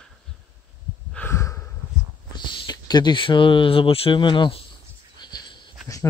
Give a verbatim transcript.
Kiedyś zobaczymy, no